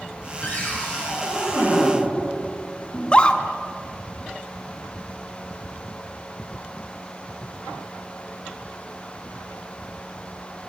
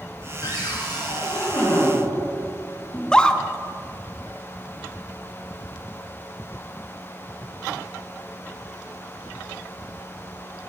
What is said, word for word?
(no speech)